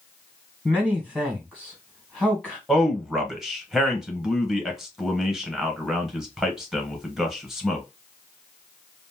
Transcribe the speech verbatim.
Many thanks. How c- Oh, rubbish. Harrington blew the exclamation out around his pipe stem with a gush of smoke.